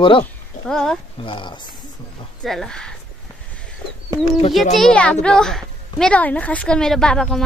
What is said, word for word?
बस चलो यो चाहिँ हाम्रो मेरो हैन खासकर मेरो बाबाको